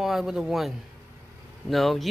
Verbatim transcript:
I would have won. No, you